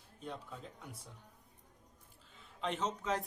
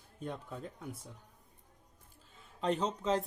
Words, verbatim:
ये आपका आ गया आंसर। I hope guys